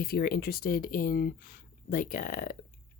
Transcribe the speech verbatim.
If you're interested in like uh,